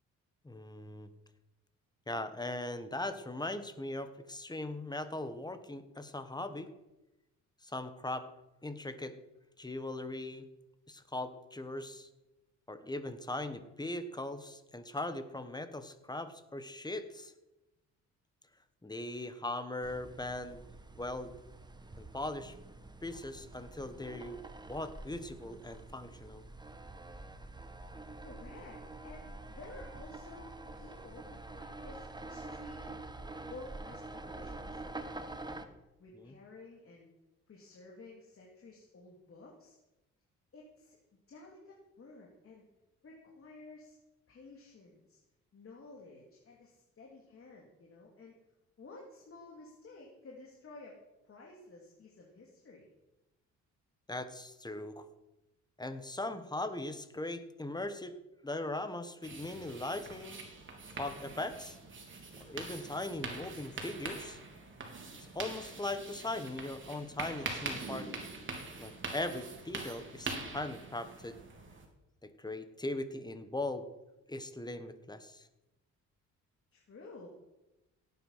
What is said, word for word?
Mm, yeah, and that reminds me of extreme metal working as a hobby. Some craft intricate jewelry, sculptures, or even tiny vehicles entirely from metal scraps or sheets. They hammer, bend, weld, and polish pieces until they're both beautiful and functional. And there are also what artistically built installations Mhm. repairing and preserving centuries old books. It's delicate work and requires patience, knowledge, and a steady hand, you know. And one small mistake could destroy a priceless piece of history. That's true. And some hobbies create immersive dioramas with mini lighting, fog effects, or even tiny moving figures. It's almost like designing your own tiny theme park, but every detail is handcrafted. The creativity involved is limitless. True.